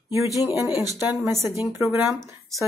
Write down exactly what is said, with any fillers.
using an instant messaging program. So